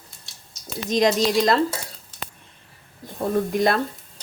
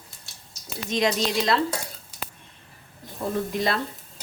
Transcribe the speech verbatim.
জিরা দিয়ে দিলাম, হলুদ দিলাম,